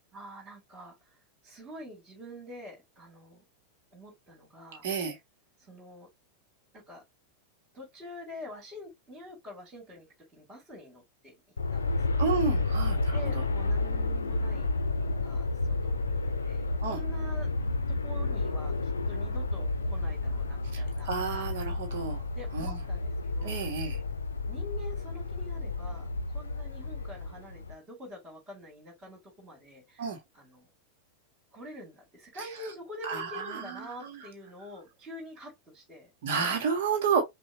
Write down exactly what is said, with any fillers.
ああ、なんか、すごい自分で、あの、思ったのが、ええ。その、なんか、途中でワシンニューヨークからワシントンに行く時にバスに乗って行ったんですうね。ん、はい、なるほで、ど。もうなんにもないっていうか、外を見てて、こんうん。なとこにはきっと二度と来ないだろうなみたいなああ、なるほど。ってうん。思ったんですけええど、ええ。人間その気になれば、こんな日本から離れたどこだかわかんない田舎のとこまで、うん。あの、来れるんだって、世界中どこでも行けるんだなってああ。いうのを急にハッとして、なるほど。